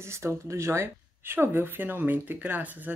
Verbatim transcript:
Estão tudo jóia? Choveu finalmente, graças a